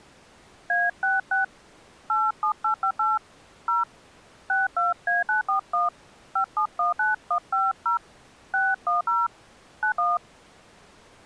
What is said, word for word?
(no speech)